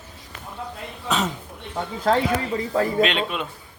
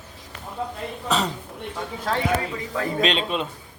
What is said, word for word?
ਬਾਕੀ ਸ਼ਾਹੀ ਸ਼ੂਈ ਬੜੀ ਪਾਈ ਬਿਲਕੁਲ